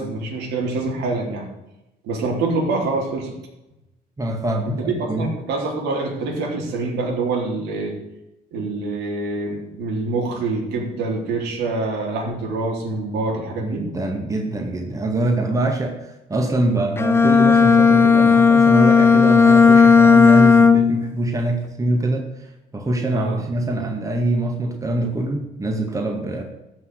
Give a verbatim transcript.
مفيش مشكله، مش لازم حالا يعني. بس لما بتطلب بقى خلاص خلصت. ما انا فاهم. انت ليك اصلا، كنت عايز اخد رايك، انت ليك في الاكل السمين بقى اللي هو ال- ال- المخ، الكبده، الكرشه، لحمه الراس، الممبار، الحاجات دي؟ جدا جدا جدا، عايز اقول لك انا بعشق. أنا اصلا بقى كل مثلا فتره كده ولا حاجه، مثلا انا راجع كده ولا حاجه، اخش عشان عندي اهل في البيت ما بيحبوش يعني اكل سمين وكده. بخش انا على اه. نفسي مثلا عند اي مصمت الكلام ده كله، نزل طلب